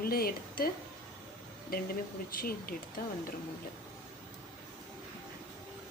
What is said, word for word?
முள்ளை எடுத்து ரெண்டுமே பிடிச்சி இப்படி எடுத்தால் வந்துடும் முள்.